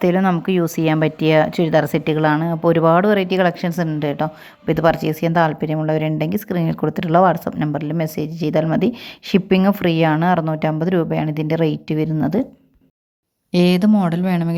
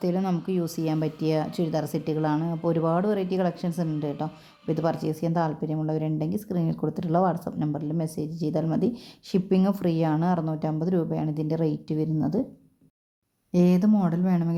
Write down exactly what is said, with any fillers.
അവസ്ഥയിൽ നമുക്ക് യൂസ് ചെയ്യാൻ പറ്റിയ ചുരിദാർ സെറ്റുകളാണ്. അപ്പോൾ ഒരുപാട് വെറൈറ്റി കളക്ഷൻസ് ഉണ്ട് കേട്ടോ. അപ്പോൾ ഇത് പർച്ചേസ് ചെയ്യാൻ താല്പര്യമുള്ളവരുണ്ടെങ്കിൽ സ്ക്രീനിൽ കൊടുത്തിട്ടുള്ള വാട്സപ്പ് നമ്പറിൽ മെസ്സേജ് ചെയ്താൽ മതി. ഷിപ്പിംഗ് ഫ്രീ ആണ്. അറുന്നൂറ്റമ്പത് രൂപയാണ് ഇതിൻ്റെ റേറ്റ് വരുന്നത്. ഏത് മോഡൽ വേണമെങ്കിലും